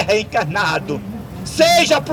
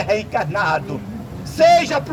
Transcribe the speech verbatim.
reencarnado. Seja